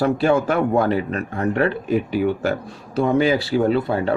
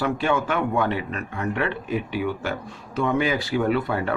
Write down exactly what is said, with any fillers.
सम क्या होता है वन हंड्रेड एट्टी होता है। तो हमें x की वैल्यू फाइंड आउट